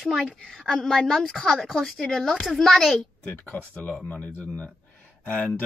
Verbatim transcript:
My um, my mum's car that costed a lot of money. Did cost a lot of money, didn't it? And